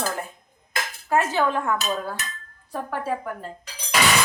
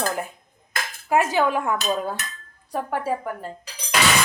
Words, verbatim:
ठेवलाय. काय जेवला हा पोरगा? चपात्या पण नाही.